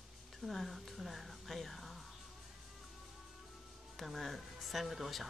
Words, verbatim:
出来了，出来了！哎呀，等了三个多小